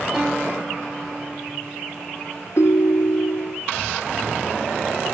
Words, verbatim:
(no speech)